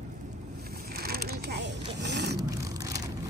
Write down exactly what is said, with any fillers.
Let me try it again.